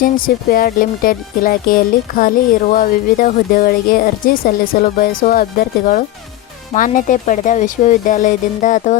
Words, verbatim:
Cochin shipyard limited ಇಲಾಖೆಯಲ್ಲಿ ಖಾಲಿ ಇರುವ ವಿವಿಧ ಹುದ್ದೆಗಳಿಗೆ ಅರ್ಜಿ ಸಲ್ಲಿಸಲು ಬಯಸುವ ಅಭ್ಯರ್ಥಿಗಳು ಮಾನ್ಯತೆ ಪಡೆದ ವಿಶ್ವವಿದ್ಯಾಲಯದಿಂದ ಅಥವಾ